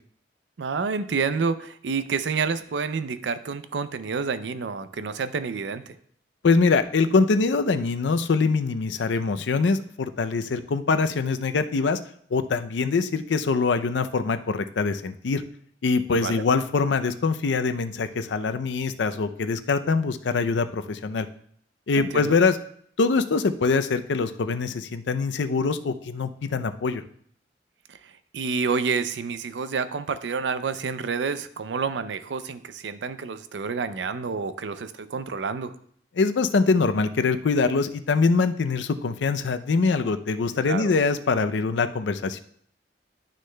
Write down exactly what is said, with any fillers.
Ah, entiendo. ¿Y qué señales pueden indicar que un contenido es dañino, aunque no sea tan evidente? Pues mira, el contenido dañino suele minimizar emociones, fortalecer comparaciones negativas o también decir que solo hay una forma correcta de sentir. Y pues de Vale. igual forma desconfía de mensajes alarmistas o que descartan buscar ayuda profesional. Eh, pues Entiendo. verás, todo esto se puede hacer que los jóvenes se sientan inseguros o que no pidan apoyo. Y oye, si mis hijos ya compartieron algo así en redes, ¿cómo lo manejo sin que sientan que los estoy regañando o que los estoy controlando? Es bastante normal querer cuidarlos y también mantener su confianza. Dime algo, ¿te gustarían Claro. ideas para abrir una conversación?